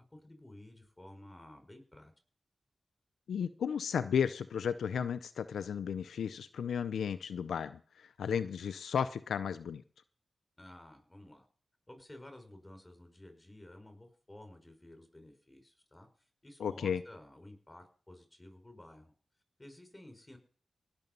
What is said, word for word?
a contribuir de forma bem prática. E como saber se o projeto realmente está trazendo benefícios para o meio ambiente do bairro, além de só ficar mais bonito? Ah, vamos lá. Observar as mudanças no dia a dia é uma boa forma de ver os benefícios, tá? Isso Ok. mostra o impacto positivo para o bairro. Existem sinais